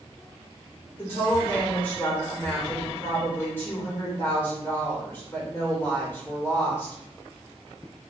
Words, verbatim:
The total damage done amounted to probably two hundred thousand dollars, but no lives were lost.